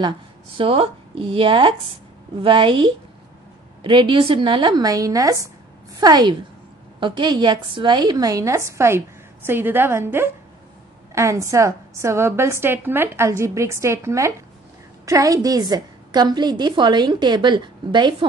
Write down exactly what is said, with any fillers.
So x y reduced nala minus five. Okay, xy minus five. So idudha vandu answer. So verbal statement, algebraic statement. Try this. Complete the following table by